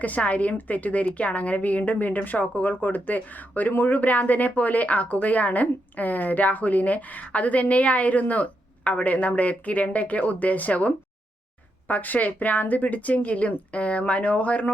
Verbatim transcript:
ശാരിയും തെറ്റിദ്ധരിക്കുകയാണ്. അങ്ങനെ വീണ്ടും വീണ്ടും ഷോക്കുകൾ കൊടുത്ത് ഒരു മുഴുഭ്രാന്തനെ പോലെ ആക്കുകയാണ് രാഹുലിനെ. അത് തന്നെയായിരുന്നു അവിടെ നമ്മുടെ കിരണിൻ്റെയൊക്കെ ഉദ്ദേശവും. പക്ഷേ ഭ്രാന്ത് പിടിച്ചെങ്കിലും മനോഹറിനോട്